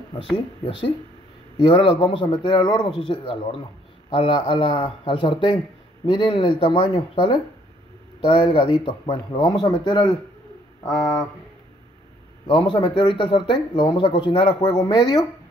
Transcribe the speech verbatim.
así y así. Y ahora las vamos a meter al horno, si se, al horno, a la, a la, al sartén. Miren el tamaño, ¿sale? Está delgadito. Bueno, lo vamos a meter al, a, lo vamos a meter ahorita al sartén. Lo vamos a cocinar a fuego medio.